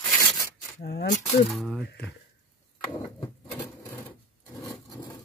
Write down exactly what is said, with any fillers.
Mantap. Mantap.